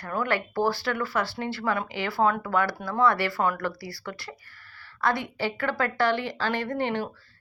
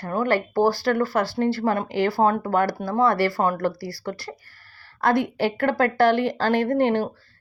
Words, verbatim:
చేస్తాను. లైక్ పోస్టర్లు ఫస్ట్ నుంచి మనం ఏ ఫాంట్ వాడుతున్నామో అదే ఫాంట్లోకి తీసుకొచ్చి అది ఎక్కడ పెట్టాలి అనేది నేను